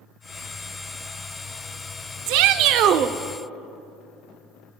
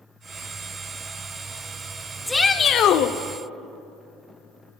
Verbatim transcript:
Damn you!